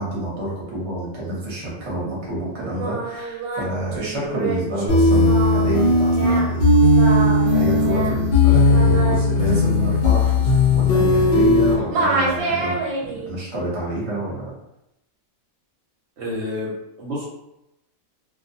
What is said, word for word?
الأمطار خطوبة ونتقابل في الشبكة لو مطلوب والكلام ده. فالشبكة بالنسبة لك أصلا الهدية بتاعت هي دلوقتي بالنسبة لك هي جزء لازم من الفرح ولا هي هدية ولا هي حاجة بنشترط عليها ولا آآ بُص